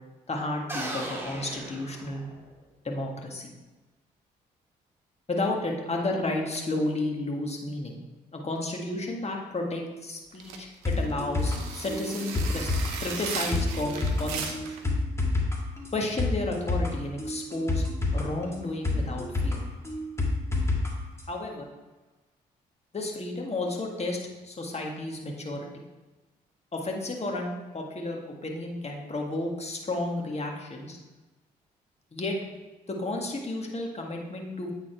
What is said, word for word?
the heartbeat of a constitutional democracy. Without it, other rights slowly lose meaning. A constitution that protects speech, it allows citizens to cris- criticize government policies, question their authority, and expose wrongdoing without fear. However, this freedom also tests society's maturity. Offensive or unpopular opinion can provoke strong reactions, yet, the constitutional commitment to